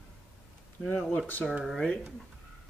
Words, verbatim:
That looks all right.